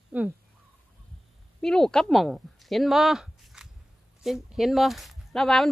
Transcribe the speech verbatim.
อืมมีลูกกับหม่องเห็นบ่เห็นเห็นบ่แล้วว่ามัน